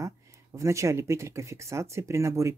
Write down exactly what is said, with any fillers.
В начале петелька фиксации при наборе